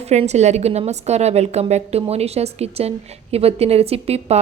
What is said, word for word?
Friends ಎಲ್ಲರಿಗೂ ನಮಸ್ಕಾರ. Welcome back to ಮೋನಿಶಾಸ್ kitchen. ಇವತ್ತಿನ ರೆಸಿಪಿ